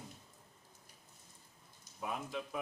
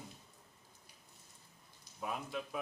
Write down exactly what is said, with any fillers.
Wonderful.